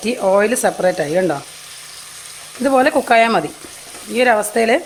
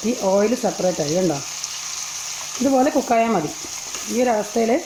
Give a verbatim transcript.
ഈ oil separate ആയി കണ്ടോ. ഇതുപോലെ കുക്കായാൽ മതി. ഈ ഒരു അവസ്ഥയിൽ